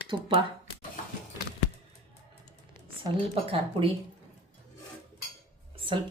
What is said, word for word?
ತುಪ್ಪ, ಸ್ವಲ್ಪ ಖಾರ ಪುಡಿ, ಸ್ವಲ್ಪ